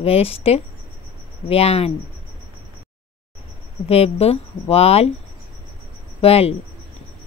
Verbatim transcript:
waste व्यान web वाल well